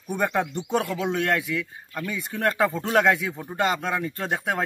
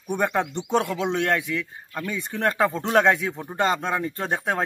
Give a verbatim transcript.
খুব একটা দুঃখর খবর লইয়া আইছি। আমি স্ক্রিনে একটা ফটো লাগাইছি, ফটোটা আপনারা নিশ্চয় দেখতে পাই।